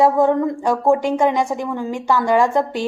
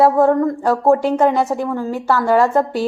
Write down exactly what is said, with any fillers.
वरून कोटिंग करण्यासाठी म्हणून मी तांदळाचं पीठ